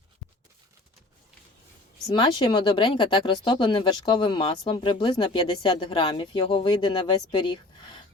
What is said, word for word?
Змащуємо добренько так розтопленим вершковим маслом, приблизно п'ятдесят грамів, його вийде на весь пиріг.